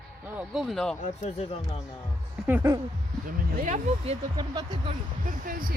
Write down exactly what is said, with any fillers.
O, gówno. A przeżywam na nas. No ja mówię, do karbatego pretensji